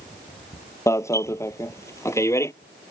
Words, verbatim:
Uh, it's Elder back here. Okay, you ready?